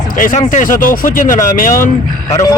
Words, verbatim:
이 상태에서도 후진을 하면 바로